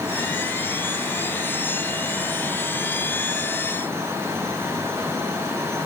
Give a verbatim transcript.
(no speech)